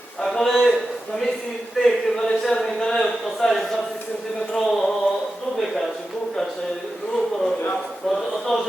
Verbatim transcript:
А коли на місці тих величезних дерев посадять двадцять сантиметрового дубика, чи бука, чи групу робить,